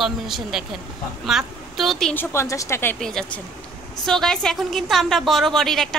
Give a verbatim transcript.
Combination দেখেন মাত্র তিনশো পঞ্চাশ টাকায় পেয়ে যাচ্ছেন। সো গাইস এখন কিন্তু আমরা বড় বডির একটা